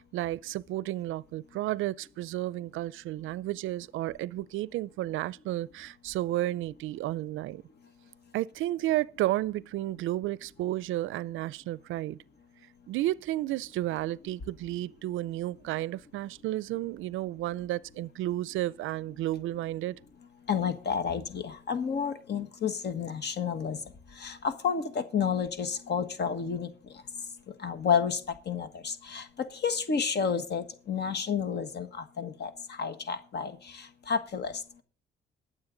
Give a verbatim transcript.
like supporting local products, preserving cultural languages, or advocating for national sovereignty online. I think they are torn between global exposure and national pride. Do you think this duality could lead to a new kind of nationalism, you know, one that's inclusive and global minded? I like that idea. A more inclusive nationalism, a form that acknowledges cultural uniqueness uh, while respecting others. But history shows that nationalism often gets hijacked by populist